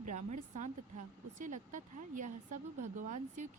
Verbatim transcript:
ब्राह्मण शांत था। उसे लगता था यह सब भगवान शिव